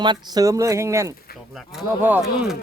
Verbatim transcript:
มัดเสริมเลยแห้งแน่นดอกหลักเนาะพ่ออืม